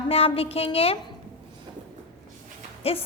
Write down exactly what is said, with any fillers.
में आप लिखेंगे इस